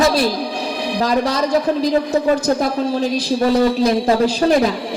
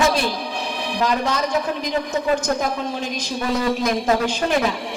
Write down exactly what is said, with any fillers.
বারবার যখন বিরক্ত করছে তখন মুনি ঋষি বলে উঠলেন, তবে শুনে না